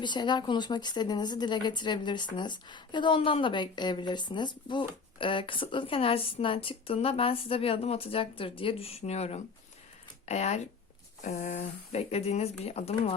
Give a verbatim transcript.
bir şeyler konuşmak istediğinizi dile getirebilirsiniz. Ya da ondan da bekleyebilirsiniz. Bu e, kısıtlılık enerjisinden çıktığında ben size bir adım atacaktır diye düşünüyorum. Eğer e, beklediğiniz bir adım var.